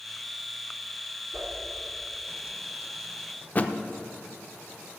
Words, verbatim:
(no speech)